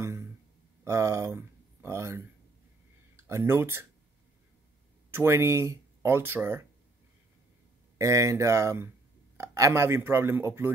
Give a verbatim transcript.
uh, uh, a Note twenty Ultra, and um, I'm having problem uploading